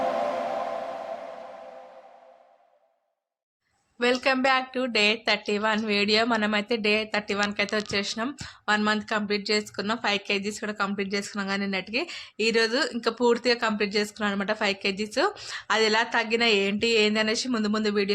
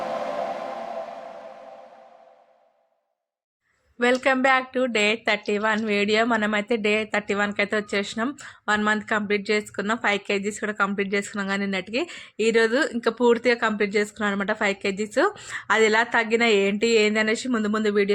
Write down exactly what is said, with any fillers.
Welcome back to day thirty one video. మనమైతే day thirty వన్కి అయితే వచ్చేసినాం. వన్ మంత్ కంప్లీట్ చేసుకున్నాం. ఫైవ్ కేజీస్ కూడా కంప్లీట్ చేసుకున్నాం. కానీ నిన్నటికి ఈరోజు ఇంకా పూర్తిగా కంప్లీట్ చేసుకున్నాం అనమాట ఫైవ్ కేజీస్. అది ఎలా తగ్గినా ఏంటి ఏంది అనేసి ముందు ముందు వీడియో